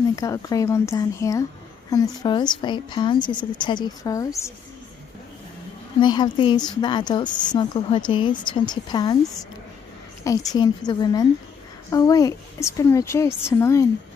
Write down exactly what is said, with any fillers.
And they've got a grey one down here. And the throws for eight pounds. These are the teddy throws. And they have these for the adults, snuggle hoodies, twenty pounds. eighteen for the women. Oh wait, it's been reduced to nine.